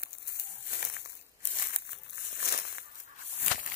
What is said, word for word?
(no speech)